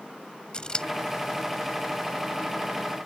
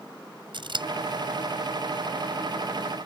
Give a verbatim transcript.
(no speech)